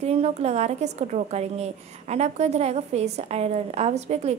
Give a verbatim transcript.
screen lock लगा रखे इसको ड्रॉ करेंगे एंड आपका इधर आएगा फेस आयरन, आप इस पर क्लिक